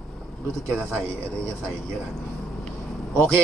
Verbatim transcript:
รู้สึกจะใส่อะไรจะใส่เยอะโอเค